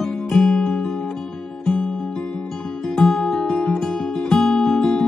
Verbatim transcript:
(no speech)